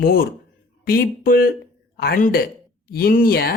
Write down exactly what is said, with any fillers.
more people and in a